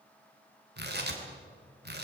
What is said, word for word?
(no speech)